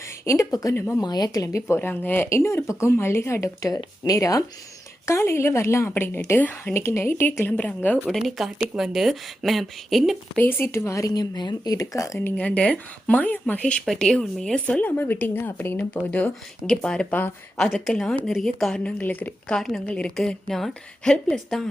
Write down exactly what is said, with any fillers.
இந்த பக்கம் நம்ம மாயா கிளம்பி போகிறாங்க. இன்னொரு பக்கம் மல்லிகா டாக்டர் நேராக காலையில் வரலாம் அப்படின்னுட்டு அன்றைக்கி நைட்டே கிளம்புறாங்க. உடனே கார்த்திக் வந்து, மேம் என்ன பேசிட்டு வாரீங்க மேம், எதுக்காக நீங்கள் அந்த மாயா மகேஷ் பற்றியே உண்மையை சொல்லாமல் விட்டீங்க அப்படின்னு போதும், இங்கே பாருப்பா அதுக்கெல்லாம் நிறைய காரணங்கள் காரணங்கள் இருக்குது, நான் ஹெல்ப்லெஸ் தான்